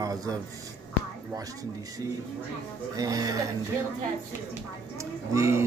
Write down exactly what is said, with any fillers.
of Washington, D C and the